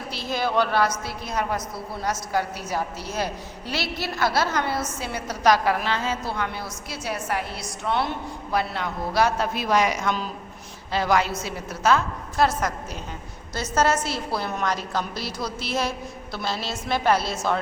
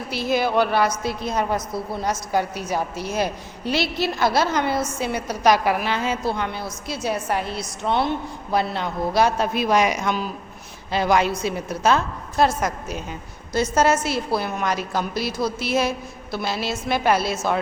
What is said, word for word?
है और रास्ते की हर वस्तु को नष्ट करती जाती है। लेकिन अगर हमें उससे मित्रता करना है तो हमें उसके जैसा ही स्ट्रॉन्ग बनना होगा, तभी वह हम वायु से मित्रता कर सकते हैं। तो इस तरह से ये पोएम हमारी कंप्लीट होती है। तो मैंने इसमें पहले शॉर्ट